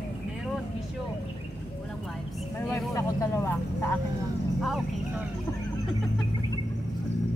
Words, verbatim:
Meron, issue. Walang wives. May wives ako dalawa. Sa akin lang. Ah, okay. Sorry.